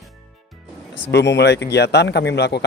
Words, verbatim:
Sebelum memulai kegiatan, kami melakukan